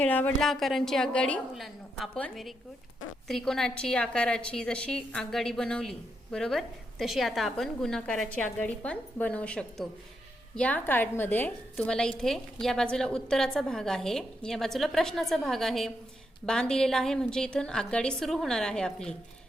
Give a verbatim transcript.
आवडला आकारांची आगगाडी मुलांनो? आपण व्हेरी गुड त्रिकोणाची आकाराची जशी आगगाडी बनवली बरोबर, तशी आता आपण गुणाकाराची आगगाडी पण बनवू शकतो। या कार्डमध्ये तुम्हाला इथे या बाजूला उत्तराचा भाग आहे, या बाजूला प्रश्नाचा भाग आहे। बाण दिलेला आहे म्हणजे इथून आगगाडी सुरू होणार आहे आपली।